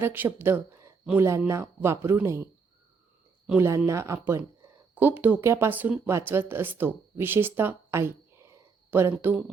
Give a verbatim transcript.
शब्द मुलांना वापरू नये. मुलांना आपण खूप धोक्यापासून वाचवत असतो, विशेषतः आई, परंतु